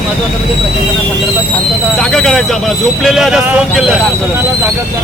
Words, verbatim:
महत्वाचं म्हणजे प्रशासनासंदर्भात शांतता जागा करायचं आम्हाला झोपलेल्या जागा